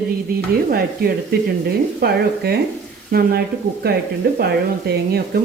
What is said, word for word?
രീതിയിൽ വഴറ്റിയെടുത്തിട്ടുണ്ട്. പഴമൊക്കെ നന്നായിട്ട് കുക്കായിട്ടുണ്ട്. പഴവും തേങ്ങയൊക്കെ